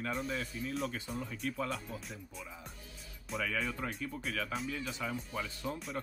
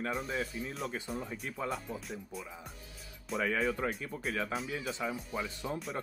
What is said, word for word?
Terminaron de definir lo que son los equipos a las postemporadas. Por ahí hay otros equipos que ya también ya sabemos cuáles son, pero